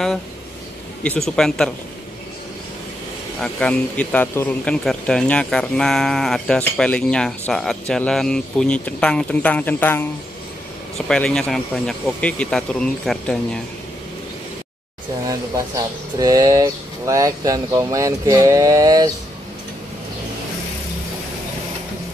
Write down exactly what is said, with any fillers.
Isuzu Panther. Akan kita turunkan gardanya karena ada spellingnya. Saat jalan bunyi centang centang centang, spellingnya sangat banyak. Oke, kita turun gardanya. Jangan lupa subscribe, like, dan komen guys.